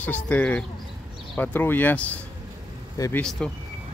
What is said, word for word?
Este, patrullas he visto